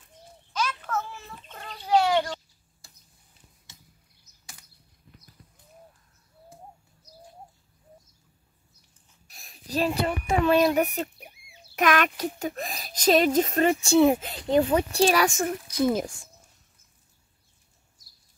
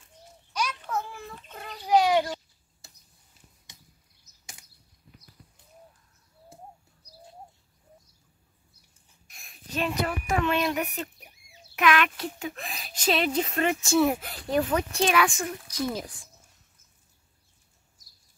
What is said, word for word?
É como no cruzeiro. Gente, olha o tamanho desse cacto cheio de frutinhas. Eu vou tirar as frutinhas.